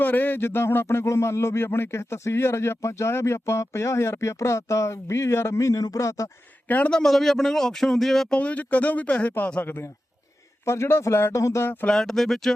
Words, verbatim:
ਪਰ ਇਹ ਜਿੱਦਾਂ ਹੁਣ ਆਪਣੇ ਕੋਲ ਮੰਨ ਲਓ ਵੀ ਆਪਣੀ ਕਿਸ਼ਤ ਅੱਸੀ ਹਜ਼ਾਰ ਜੇ ਆਪਾਂ ਚਾਹਿਆ ਵੀ ਆਪਾਂ ਪੰਜਾਹ ਹਜ਼ਾਰ ਰੁਪਇਆ ਭਰਾਤਾ, ਵੀਹ ਹਜ਼ਾਰ ਮਹੀਨੇ ਨੂੰ ਭਰਾਤਾ, ਕਹਿਣ ਦਾ ਮਤਲਬ ਵੀ ਆਪਣੇ ਕੋਲ ਆਪਸ਼ਨ ਹੁੰਦੀ ਹੈ ਆਪਾਂ ਉਹਦੇ ਵਿੱਚ ਕਦੇ ਵੀ ਪੈਸੇ ਪਾ ਸਕਦੇ ਹਾਂ। ਪਰ ਜਿਹੜਾ ਫਲੈਟ ਹੁੰਦਾ, ਫਲੈਟ ਦੇ ਵਿੱਚ